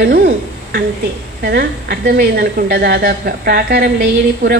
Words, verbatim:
అంతే కదా, అర్థమైంది అనుకుంటా. దాదాపుగా ప్రాకారం లేని పురం